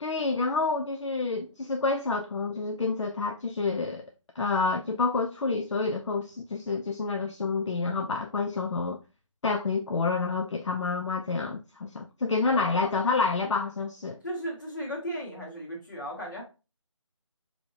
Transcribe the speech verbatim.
对，然后就是就是关晓彤就是跟着他，就是呃，就包括处理所有的后事，就是就是那个兄弟，然后把关晓彤带回国了，然后给他妈妈这样子，好像是给他奶奶找他奶奶吧，好像是。这是这是一个电影还是一个剧啊？我感觉